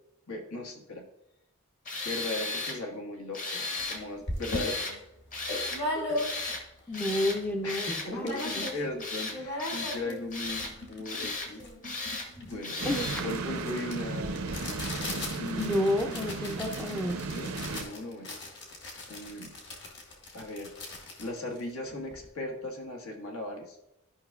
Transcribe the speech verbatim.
Ve, no sé, espera. Verdadero porque es algo muy loco. Como es verdadero. Malo. No, yo no. Era algo muy, muy bueno. Soy una. No, no te trata. No, no, bueno. A ver, las ardillas son expertas en hacer malabares.